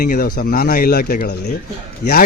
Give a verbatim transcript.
ಇದಾವೆ ಸರ್ ನಾನಾ ಇಲಾಖೆಗಳಲ್ಲಿ. ಯಾಕೆ